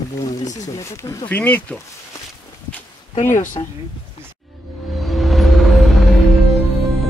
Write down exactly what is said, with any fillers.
Finito. Τελείωσε.